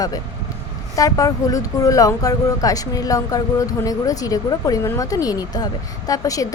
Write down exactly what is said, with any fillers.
হবে। তারপর হলুদ গুঁড়ো, লঙ্কার গুঁড়ো, কাশ্মীরি লঙ্কার গুঁড়ো, ধনে গুঁড়ো, জিরে গুঁড়ো পরিমাণ মতো নিয়ে নিতে হবে। তারপর সেদ্ধ